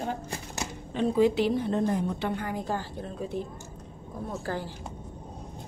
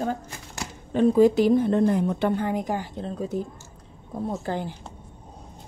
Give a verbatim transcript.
các bạn. Đơn quế tím, đơn này một trăm hai mươi k cho đơn quế tím. Có một cây này.